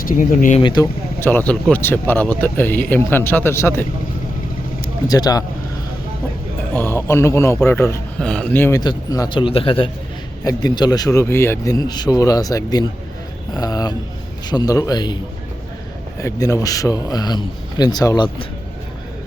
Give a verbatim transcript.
কিন্তু নিয়মিত চলাচল করছে পারাবত এই এম খান সাতের সাথে, যেটা অন্য কোনো অপারেটর নিয়মিত না চলে দেখা যায় একদিন চলে সুরভি, একদিন শুভরাজ, একদিন সুন্দর এই একদিন অবশ্য প্রিন্স আওলাদ।